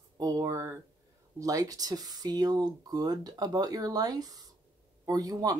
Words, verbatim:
or like to feel good about your life, or you want